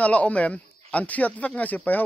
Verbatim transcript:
là ôm em ăn thiệt vắt ngay sẽ phải